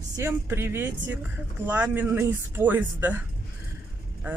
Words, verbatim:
Всем приветик пламенный из поезда.